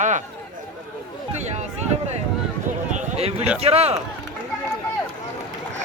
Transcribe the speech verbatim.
എവിടിക്കറാ